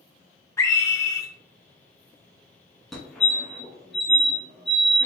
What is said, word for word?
(no speech)